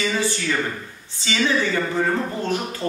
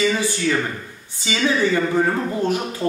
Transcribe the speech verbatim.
Sene suyemi. Sene degen bölümü bu ucu